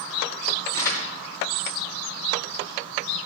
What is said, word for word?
(no speech)